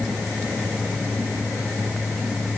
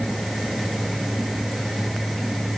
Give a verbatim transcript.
(no speech)